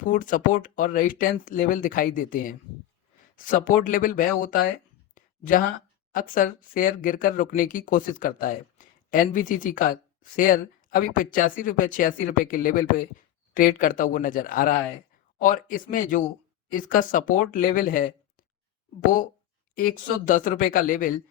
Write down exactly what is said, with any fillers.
Food support और resistance level दिखाई देते हैं। सपोर्ट लेवल वह होता है जहां अक्सर शेयर गिरकर रुकने की कोशिश करता है। एनबीसीसी का शेयर अभी पचासी रुपये छियासी रुपये के लेवल पे ट्रेड करता हुआ नज़र आ रहा है और इसमें जो इसका सपोर्ट लेवल है वो एक सौ दस रुपये का लेवल